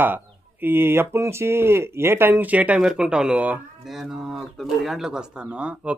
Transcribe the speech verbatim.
ఈ ఎప్పటి నుంచి ఏ టైం నుంచి ఏ టైం వరకు ఉంటావు నువ్వు? నేను తొమ్మిది గంటలకు వస్తాను.